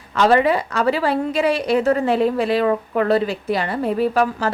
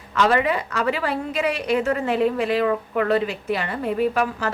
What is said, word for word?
അവരുടെ അവർ ഭയങ്കര ഏതൊരു നിലയും വിലയൊക്കെ ഉള്ള ഒരു വ്യക്തിയാണ്. മേ ബി ഇപ്പം